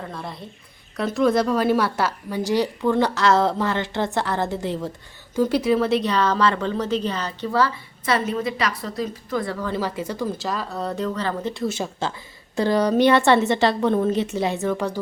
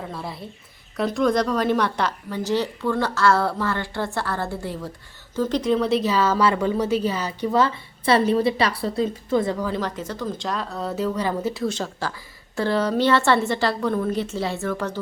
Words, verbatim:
करणार आहे. कारण तुळजाभवानी माता म्हणजे पूर्ण आ महाराष्ट्राचं आराध्य दैवत. तुम्ही पितळीमध्ये घ्या, मार्बलमध्ये घ्या किंवा चांदीमध्ये टाकसुद्धा तुम्ही तुळजाभवानी मातेचा तुमच्या देवघरामध्ये ठेवू शकता. तर मी हा चांदीचा टाक बनवून घेतलेला आहे. जवळपास